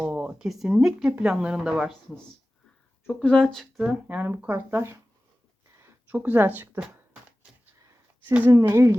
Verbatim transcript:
O kesinlikle planlarında varsınız. Çok güzel çıktı. Yani bu kartlar çok güzel çıktı. Sizinle ilgili